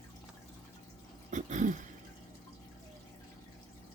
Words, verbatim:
(no speech)